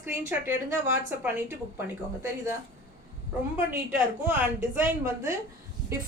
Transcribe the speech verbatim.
Screenshot எடுங்க, WhatsApp பண்ணிவிட்டு book பண்ணிக்கோங்க. தெரியுதா? ரொம்ப நீட்டாக இருக்கும். அண்ட் டிசைன் வந்து டிஃப்